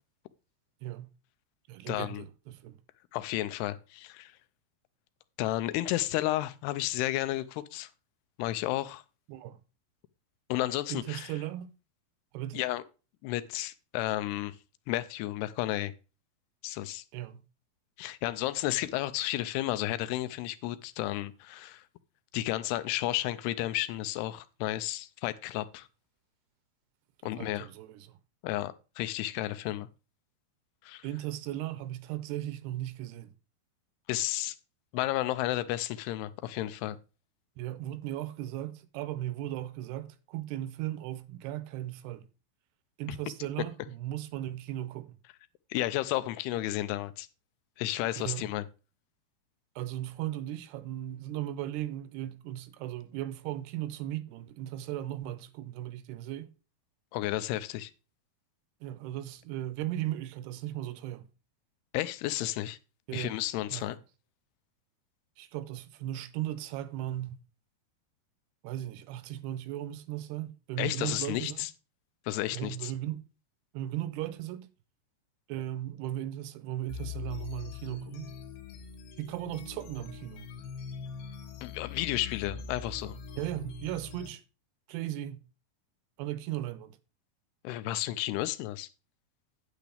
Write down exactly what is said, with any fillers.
Ja, ja, Dann Legende, der Film. auf jeden Fall. Dann Interstellar habe ich sehr gerne geguckt. Mag ich auch. Boah. Und ansonsten, Interstellar? Ah, bitte? ja, mit ähm, Matthew McConaughey ist das. Ja. Ja, ansonsten, es gibt einfach zu viele Filme. Also Herr der Ringe finde ich gut. Dann die ganz alten Shawshank Redemption ist auch nice. Fight Club und Fight mehr. Club sowieso. Ja, richtig geile Filme. Interstellar habe ich tatsächlich noch nicht gesehen. Ist meiner Meinung nach einer der besten Filme, auf jeden Fall. Ja, wurde mir auch gesagt, aber mir wurde auch gesagt, guck den Film auf gar keinen Fall. Interstellar muss man im Kino gucken. Ja, ich habe es auch im Kino gesehen damals. Ich weiß, was die Ja, meinen. also ein Freund und ich hatten, sind am Überlegen, ihr- uns, also wir haben vor, ein Kino zu mieten und Interstellar nochmal zu gucken, damit ich den sehe. Okay, das ist heftig. Ja, also das, äh, wir haben hier die Möglichkeit, das ist nicht mal so teuer. Echt? Ist es nicht? Ja, Wie viel ja, müssen wir uns zahlen? nein. Ich glaube, das für eine Stunde zahlt man, weiß ich nicht, achtzig, neunzig Euro müssten das sein, wenn wir Echt? Das genug ist Leute sind. nichts? Das ist echt Ja, wenn wir, nichts. gen- wenn wir genug Leute sind, ähm, wollen wir, Interst wollen wir Interstellar nochmal im Kino gucken. Hier kann man noch zocken am Kino. Ja, Videospiele, einfach so. Ja, ja, ja, Switch, Playsee, an der Kinoleinwand. Äh, Was für ein Kino ist denn das?